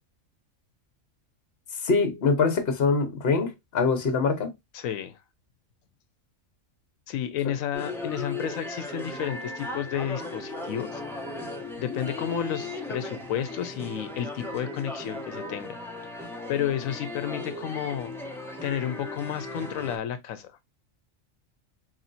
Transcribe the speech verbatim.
Sí, me parece que son Ring, algo así la marca. Sí. Sí, en Su- esa, en esa empresa existen diferentes tipos de dispositivos. Depende como los presupuestos y el tipo de conexión que se tenga. Pero eso sí permite como tener un poco más controlada la casa.